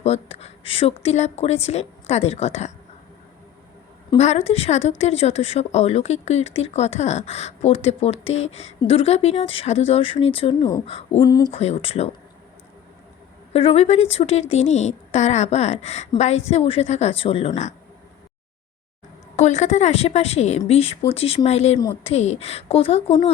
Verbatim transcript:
পথ শক্তি লাভ করেছিলেন তাদের কথা। ভারতের সাধকদের যত সব অলৌকিক কীর্তির কথা পড়তে পড়তে দুর্গা বিনোদ সাধু দর্শনের জন্য উন্মুখ হয়ে উঠল। রবিবারের ছুটির দিনে তার আবার বাড়িতে বসে থাকা চলল না। কলকাতার আশেপাশে বিশ পঁচিশ মাইলের মধ্যে কোথাও কোনো